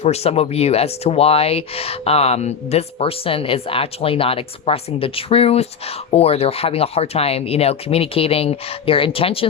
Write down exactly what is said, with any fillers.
for some of you as to why um, this person is actually not expressing the truth, or they're having a hard time, you know, communicating their intentions